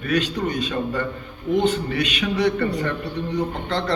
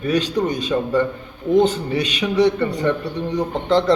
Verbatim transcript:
ਦੇਸ਼ ਧਰੋਹੀ ਸ਼ਬਦ ਹੈ, ਉਸ ਨੇਸ਼ਨ ਦੇ ਕਨਸੈਪਟ ਨੂੰ ਜਦੋਂ ਪੱਕਾ ਕਰ